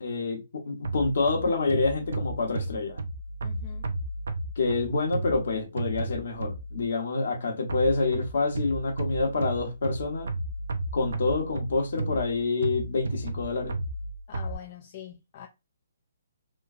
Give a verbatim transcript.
eh, puntuado por la mayoría de gente como cuatro estrellas. Uh-huh. Que es bueno, pero pues podría ser mejor. Digamos, acá te puede salir fácil una comida para dos personas, con todo, con postre, por ahí veinticinco dólares. Ah, bueno, sí. Ah,